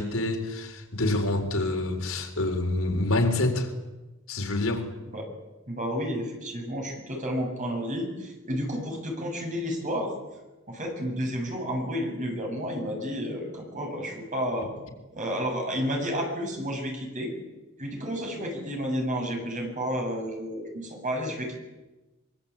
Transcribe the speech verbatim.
différentes euh, euh, mindset, si je veux dire. Bah bah oui, effectivement, je suis totalement de ton avis. Et du coup, pour te continuer l'histoire, en fait, le deuxième jour, Amro, il est venu vers moi, il m'a dit, euh, comme quoi, bah, je veux pas. Euh, alors, il m'a dit à plus, moi je vais quitter. Je lui ai dit, comment ça tu vas quitter? Il m'a dit, non, j'aime j'aime pas, euh, je, je me sens pas à l'aise, je vais quitter.